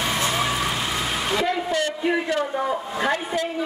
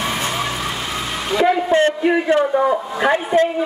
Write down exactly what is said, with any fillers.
憲法きゅう条の改正に